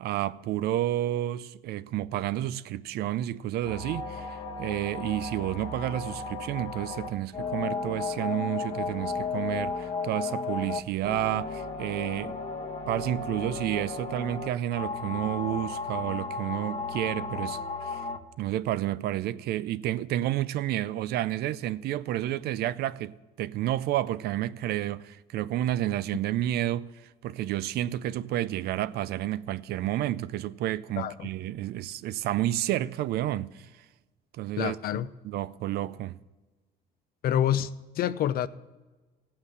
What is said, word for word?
a puros, eh, como pagando suscripciones y cosas así. Eh, y si vos no pagas la suscripción, entonces te tenés que comer todo este anuncio, te tenés que comer toda esta publicidad. Eh, parce, incluso si es totalmente ajena a lo que uno busca o lo que uno quiere, pero es, no sé, parce, me parece que, y tengo, tengo mucho miedo, o sea, en ese sentido, por eso yo te decía que era que tecnófoba, porque a mí me creo, creo como una sensación de miedo, porque yo siento que eso puede llegar a pasar en cualquier momento, que eso puede como Claro, que es- es- está muy cerca, weón. Entonces es claro. loco, loco. Pero vos te acordás